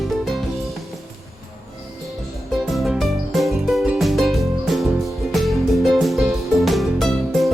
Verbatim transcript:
(no speech)